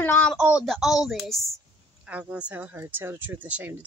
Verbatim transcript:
I'm old, the oldest. I was gonna tell her, tell the truth and shame the